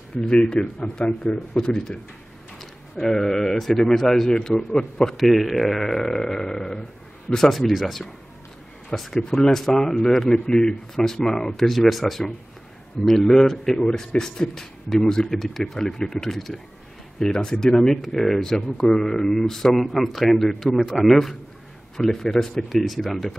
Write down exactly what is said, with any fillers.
véhicule en tant qu'autorité. Euh, c'est des messages de haute portée euh, de sensibilisation. Parce que pour l'instant, l'heure n'est plus franchement aux tergiversations, mais l'heure est au respect strict des mesures édictées par les plus hautes autorités. Et dans cette dynamique, euh, j'avoue que nous sommes en train de tout mettre en œuvre pour les faire respecter ici dans le département.